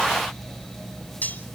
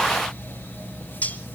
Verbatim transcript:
(no speech)